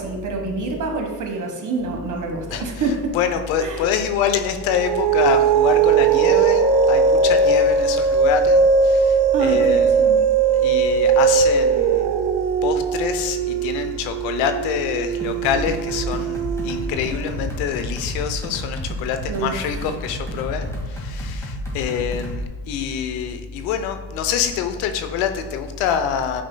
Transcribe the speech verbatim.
Sí, pero vivir bajo el frío así no, no me gusta. Bueno, podés igual en esta época jugar con la nieve, hay mucha nieve en esos lugares. Ah, eh, y hacen postres y tienen chocolates locales que son increíblemente deliciosos, son los chocolates más ricos que yo probé. Eh, y, y bueno, no sé si te gusta el chocolate, ¿te gusta